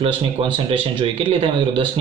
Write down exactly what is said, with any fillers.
પ્લસની concentration જોઈએ કેટલી થાય મિત્રો દસ